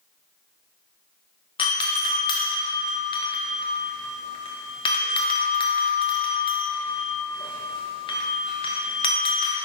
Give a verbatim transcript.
(no speech)